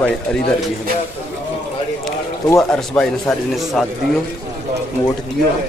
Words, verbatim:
भाई इधर भी है तो वह अरस भाई ने सारे ने साथ दियो वोट दियो।